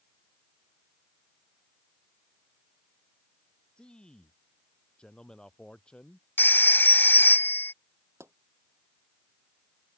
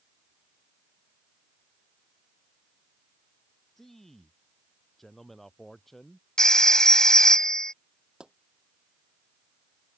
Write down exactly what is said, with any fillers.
D. Gentleman of Fortune.